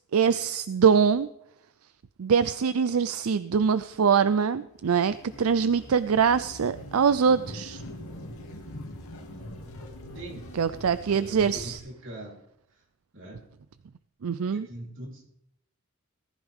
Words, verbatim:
esse dom deve ser exercido de uma forma, não é, que transmita graça aos outros. Sim. Que é o que está aqui a dizer-se. Não é? Uhum.